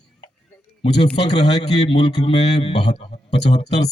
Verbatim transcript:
मुझे फख्र है कि मुल्क में पचहत्तर